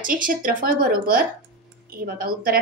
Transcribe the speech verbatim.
चे क्षेत्रफळ बरोबर हे बघा उत्तरात